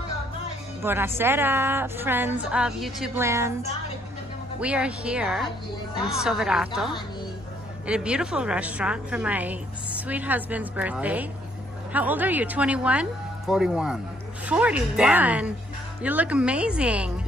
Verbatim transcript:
Buonasera, friends of YouTube land. We are here in Soverato at a beautiful restaurant for my sweet husband's birthday. How old are you? twenty-one? forty-one. forty-one? Damn. You look amazing.